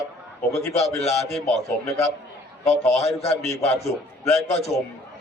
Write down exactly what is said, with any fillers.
ผมก็คิดว่าเวลาที่เหมาะสมนะครับก็ขอให้ทุกท่านมีความสุขและก็ชม